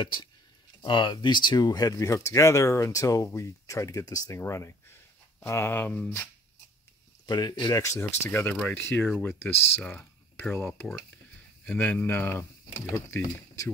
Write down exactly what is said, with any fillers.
Uh, these two had to be hooked together until we tried to get this thing running. Um, but it, it actually hooks together right here with this uh, parallel port. And then uh, you hook the two